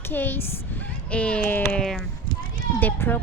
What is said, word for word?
case, uh, the problem